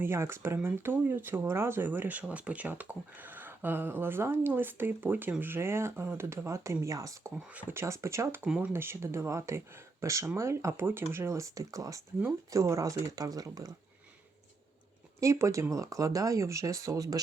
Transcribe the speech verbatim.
Я експериментую цього разу і вирішила спочатку лазані листи, потім вже додавати м'язку. Хоча спочатку можна ще додавати бешамель, а потім вже листи класти. Ну, цього разу я так зробила. І потім викладаю вже соус бешамель.